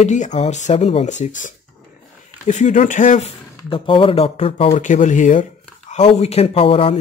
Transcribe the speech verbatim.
A D R seven one six. If you don't have the power adapter power cable here, how we can power on